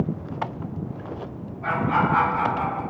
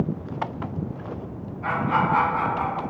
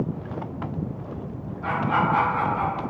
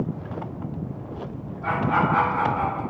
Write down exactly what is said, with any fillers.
(no speech)